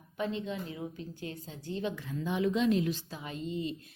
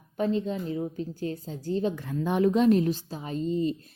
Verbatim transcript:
తప్పనిగా నిరూపించే సజీవ గ్రంథాలుగా నిలుస్తాయి.